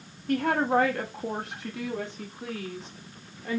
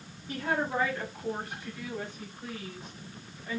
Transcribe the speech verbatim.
He had a right, of course, to do as he pleased, and